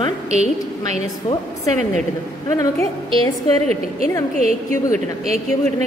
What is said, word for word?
Eight minus four seven എന്ന് കിട്ടുന്നു. അപ്പോൾ നമുക്ക് എ സ്ക്വയർ കിട്ടി. ഇനി നമുക്ക് എ ക്യൂബ് കിട്ടണം. എ ക്യൂബ് കിട്ടണമെങ്കിൽ